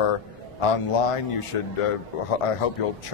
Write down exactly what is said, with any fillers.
online. You should, uh, I hope you'll check